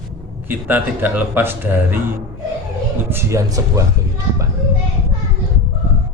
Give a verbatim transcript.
kita tidak lepas dari ujian sebuah kehidupan.